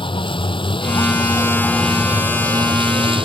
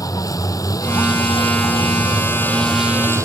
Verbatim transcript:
(no speech)